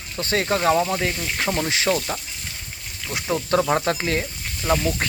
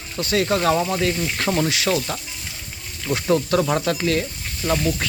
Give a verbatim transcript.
तसं एका गावामध्ये एक मुख्य मनुष्य होता. गोष्ट उत्तर भारतातली आहे. त्याला मुख्य